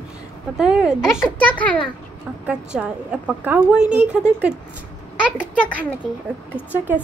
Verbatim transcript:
पता है अरे कच्चा खाना। कच्चा, पका हुआ ही नहीं खाते, कच्चा कच्चा खाना चाहिए। कच्चा कैसे